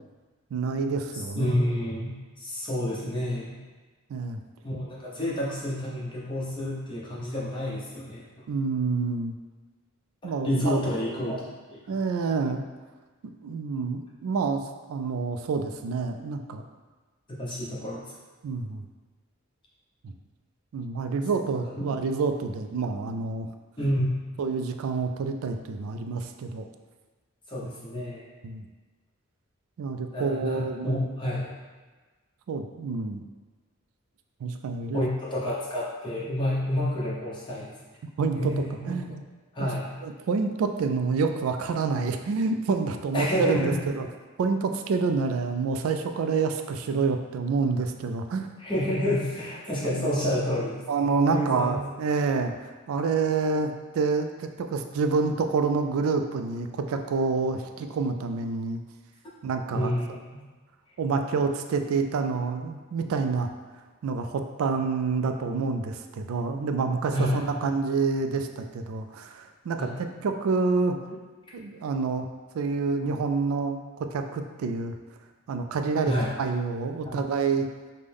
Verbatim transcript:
ないですようね。ん、そうですね。えーもうなんか贅沢するために旅行するっていう感じでもないですよね。うーん。まあ、リゾートへ行こうとかっていう。ええうん、まあ、あの、そうですね。なんか、難しいところですか。うん、うんまあ、リゾートはリゾートで、まあ、あの、うん、そういう時間を取りたいというのはありますけど、そうですね。うん、いや、旅な、なんも、行、はい。そう、うん、確かに、ポイントとか使ってうまい、うまく旅行したいですね。ポイントとか、はい。ポイントっていうのもよくわからないもんだと思ってるんですけど、ポイントつけるならもう最初から安くしろよって思うんですけど、確かにそうおっしゃる通りです。あの、なんか、本当にそうなんです。ええあれって結局自分ところのグループに顧客を引き込むために、なんか、そうん。おまけをつけていたのみたいなのが発端だと思うんですけど、で、まあ昔はそんなはい。感じでしたけど、なんか結はい。局、あの、そういう日本の顧客っていう、あの、限られたはい。範囲をお互い